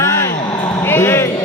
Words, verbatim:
nine, eight,